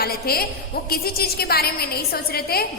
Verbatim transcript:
वाले थे, वो किसी चीज के बारे में नहीं सोच रहे थे,